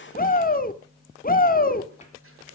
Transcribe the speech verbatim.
(no speech)